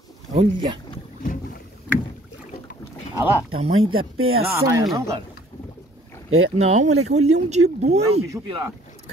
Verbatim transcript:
Olha. Olha lá. Tamanho da peça. Não, não, não, cara. É, não, moleque, olha um de boi. Não, bicho pirá.